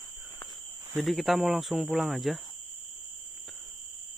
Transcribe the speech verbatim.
Jadi kita mau langsung pulang aja.